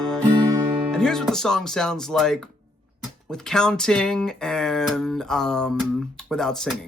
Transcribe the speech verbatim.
And here's what the song sounds like with counting and um, without singing.